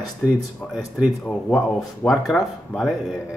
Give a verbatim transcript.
Streets, Streets of Warcraft, ¿vale?